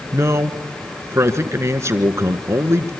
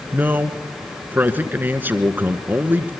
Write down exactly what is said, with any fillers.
No, for I think an answer will come only